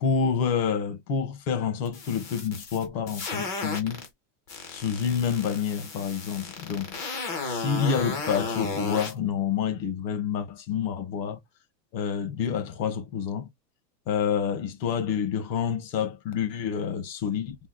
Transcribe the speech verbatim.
pour, euh, pour faire en sorte que le peuple ne soit pas en fait unis sous une même bannière, par exemple. Donc, s'il y a le parti au pouvoir, normalement, il devrait maximum avoir euh, deux à trois opposants, euh, histoire de, de rendre ça plus euh, solide